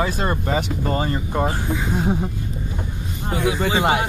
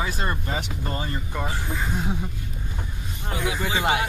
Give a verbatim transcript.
Why is there a basketball in your car? uh, with the light.